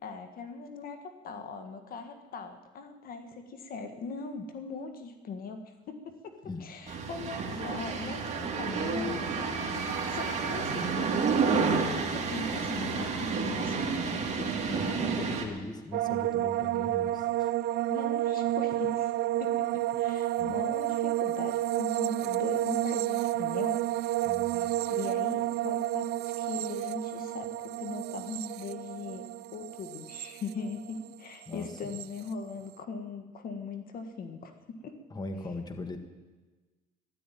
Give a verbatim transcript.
Ah, eu quero um de marca tal. Ó, meu carro é tal. Ah, tá, esse aqui serve. Não, tem um monte de pneu. Um monte de óleo, um monte de equipamento. Só que assim, Isso vai ser muito bom pra criança. Uma dificuldade com dois, um par de pneu. E aí, fora o fato de que a gente sabe que o pneu tá ruim desde outubro. Nossa, Estamos enrolando com, com muito afinco. ruim como, tipo, ele